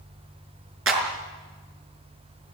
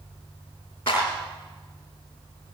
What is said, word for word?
(no speech)